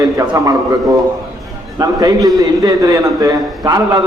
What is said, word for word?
ಕೆಲಸ ಮಾಡಬೇಕು. ನನ್ನ ಕೈಗಳಿಲ್ಲ ಇಲ್ಲದೆ ಇದ್ರೆ ಏನಂತೆ ಕಾಲಗಳಾದ